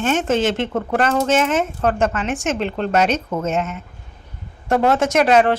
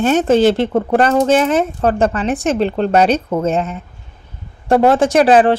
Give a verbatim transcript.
हैं तो ये भी कुरकुरा हो गया है और दबाने से बिल्कुल बारीक हो गया है। तो बहुत अच्छे ड्राई रोस्ट